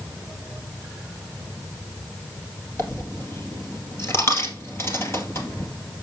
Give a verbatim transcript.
(no speech)